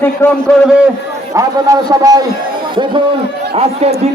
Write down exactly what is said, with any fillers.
অতিক্রম করবে। আপনারা সবাই দেখুন আজকের